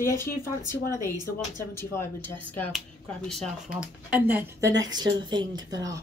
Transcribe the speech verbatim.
Yeah, if you fancy one of these, the one seventy-five in Tesco, grab yourself one. And then the next little thing that I'll